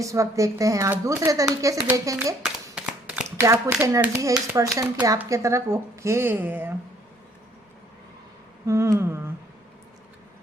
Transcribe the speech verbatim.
इस वक्त देखते हैं। आप दूसरे तरीके से देखेंगे क्या कुछ एनर्जी है इस पर्सन की आपके तरफ। ओके, हम्म